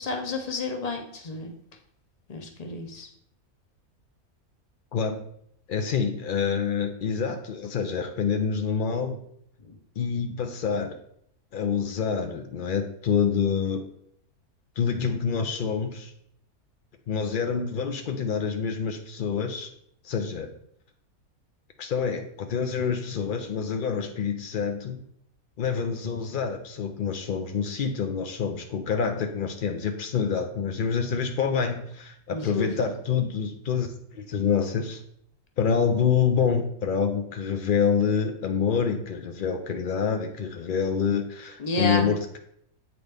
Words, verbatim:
começarmos a fazer o bem, estás a ver? Eu acho que era isso. Claro, é assim, eh, exato, ou seja, é arrepender-nos do mal e passar a usar, não é, todo, tudo aquilo que nós somos, nós éramos, vamos continuar as mesmas pessoas, ou seja, a questão é, continuamos as mesmas pessoas, mas agora o Espírito Santo leva-nos a usar a pessoa que nós somos, no sítio onde nós somos, com o caráter que nós temos e a personalidade que nós temos, desta vez para o bem. Aproveitar tudo, todas as experiências nossas para algo bom, para algo que revele amor e que revele caridade e que revele o Yeah. amor de,